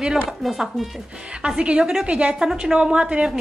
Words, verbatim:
bien los, los ajustes. Así que yo creo que ya esta noche no vamos a tener ni